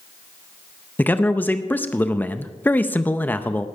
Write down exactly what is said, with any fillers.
The governor was a brisk little man, very simple and affable.